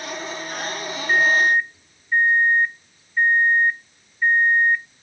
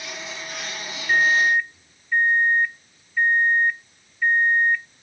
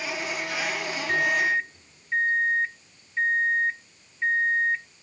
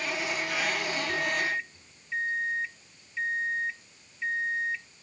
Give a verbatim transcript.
(no speech)